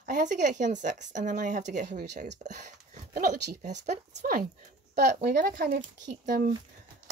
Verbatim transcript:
I have to get Hyunsuk's and then I have to get Haruto's, but they're not the cheapest, but it's fine. But we're going to kind of keep them